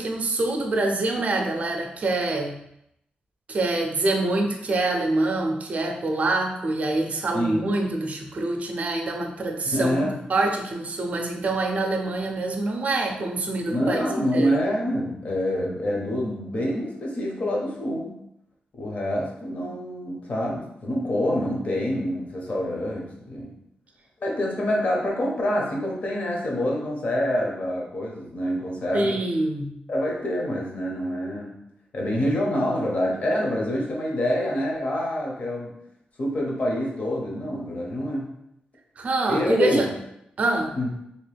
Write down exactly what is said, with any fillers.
que no sul do Brasil, né, a galera quer, quer dizer muito que é alemão, que é polaco, e aí eles falam Sim. muito do chucrute, né? Ainda é uma tradição é. muito forte aqui no sul, mas então aí na Alemanha mesmo não é consumido no não, país inteiro. Não é, é, é do, bem específico lá do sul. O resto não, sabe? Não come, não tem restaurante. Vai ter supermercado para comprar, assim como tem, né? Cebola em conserva, coisas, né? Em conserva. Sim. É, vai ter, mas né, não é. É bem regional, na verdade. É, no Brasil a gente tem uma ideia, né? Ah, que é o super do país todo. Não, na verdade não é. Ah, eu... e deixa. Ah. Hum.